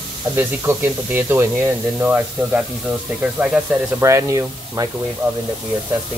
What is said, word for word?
I'm busy cooking potato in here, and then no, I still got these little stickers. Like I said, it's a brand new microwave oven that we are testing